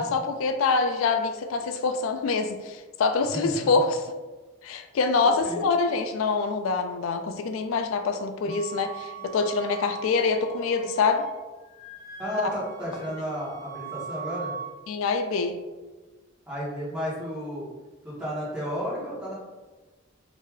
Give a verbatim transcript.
Só porque tá, já vi que você tá se esforçando mesmo. Só pelo seu esforço. Porque, nossa senhora, gente, não, não dá, não dá. Não consigo nem imaginar passando por isso, né? Eu tô tirando minha carteira e eu tô com medo, sabe? Ah, tá, tá tirando a habilitação agora? Em A e B. Aí, mas tu, tu tá na teórica ou tá na